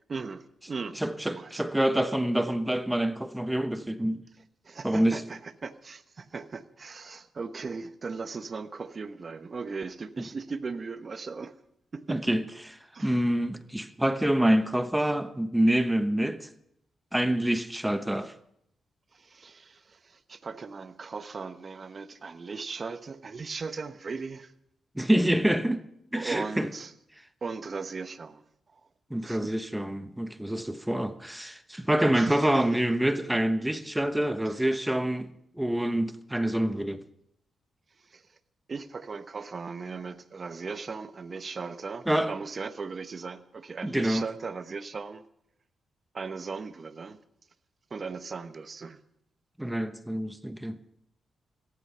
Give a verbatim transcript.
Mhm. Mhm. Ich habe ich hab, ich hab gehört, davon, davon bleibt mal im Kopf noch jung, deswegen warum nicht? Okay, dann lass uns mal im Kopf jung bleiben. Okay, ich gebe ich, ich geb mir Mühe, mal schauen. Okay. Hm, Ich packe meinen Koffer und nehme mit einen Lichtschalter. Ich packe meinen Koffer und nehme mit einen Lichtschalter. Ein Lichtschalter? Really? Und, und Rasierschaum. Und Rasierschaum. Okay, was hast du vor? Ich packe meinen Koffer und nehme mit einen Lichtschalter, Rasierschaum und eine Sonnenbrille. Ich packe meinen Koffer und nehme mit Rasierschaum, ein Lichtschalter. Da Ja, muss die Reihenfolge richtig sein. Okay, ein genau. Lichtschalter, Rasierschaum, eine Sonnenbrille und eine Zahnbürste. Nein, jetzt okay.